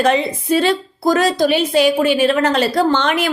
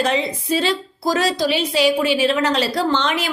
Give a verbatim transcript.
சிறு குறு தொழில் செய்யக்கூடிய நிறுவனங்களுக்கு மானியம்